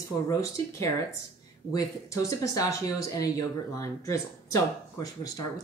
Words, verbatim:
for roasted carrots with toasted pistachios and a yogurt lime drizzle. So, of course, we're going to start with